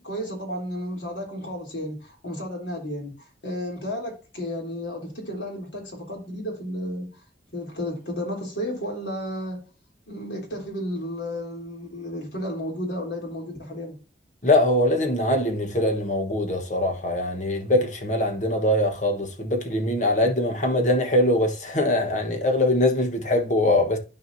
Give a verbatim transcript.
كويسه طبعا مساعداكم خالص يعني ومساعده النادي يعني. متهيألك يعني او تفتكر الاهلي محتاج صفقات جديده في في تدعيمات الصيف ولا يكتفي بالفرقه الموجوده او اللعيبه الموجوده حاليا؟ لا، هو لازم نعلي من الفرق اللي موجودة صراحة. يعني الباك الشمال عندنا ضايع خالص، والباك اليمين على قد ما محمد هاني حلو بس يعني أغلب الناس مش بتحبه. بس